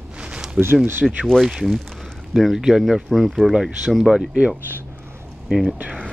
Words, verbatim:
was in the situation, then we got enough room for like somebody else in it.